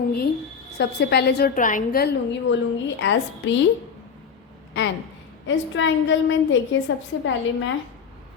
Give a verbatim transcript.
लूँगी सबसे पहले जो ट्राइंगल लूँगी वो लूँगी एस पी एन। इस ट्राइंगल में देखिए सबसे पहले मैं